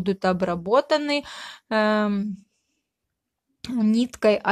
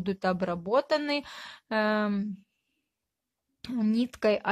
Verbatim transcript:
будут обработаны э, ниткой